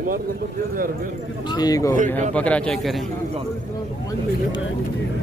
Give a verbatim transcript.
ठीक हो गया, बकरा चेक करें।